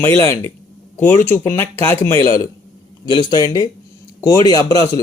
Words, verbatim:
మైలా అండి. కోడి చూపున్న కాకి మైలాలు గెలుస్తాయండి. కోడి అబ్రాసులు